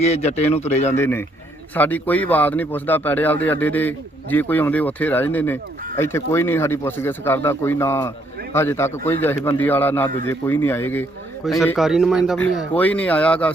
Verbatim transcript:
ਇਹ ਜੱਟੇ ਨੂੰ ਤੁਰੇ ਜਾਂਦੇ ਨੇ, ਸਾਡੀ ਕੋਈ ਬਾਤ ਨਹੀਂ ਪੁੱਛਦਾ। ਪੈੜੇਵਾਲ ਦੇ ਅੱਡੇ ਦੇ ਜੇ ਕੋਈ ਆਉਂਦੇ ਉੱਥੇ ਰਹਿ ਜਾਂਦੇ ਨੇ, ਇੱਥੇ ਕੋਈ ਨਹੀਂ ਸਾਡੀ ਪੁੱਛ-ਗਿੱਛ ਕਰਦਾ। ਕੋਈ ਨਾ ਹਜੇ ਤੱਕ ਕੋਈ ਜਥੇਬੰਦੀ ਵਾਲਾ ਨਾ ਦੂਜੇ ਕੋਈ ਨਹੀਂ ਆਏਗੇ। ਕੋਈ ਸਰਕਾਰੀ ਨੁਮਾਇੰਦਾ ਵੀ ਨਹੀਂ ਆਇਆ? ਕੋਈ ਨਹੀਂ ਆਇਆ ਗਾ।